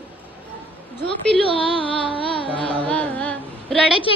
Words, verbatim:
झोपिलो रडायचे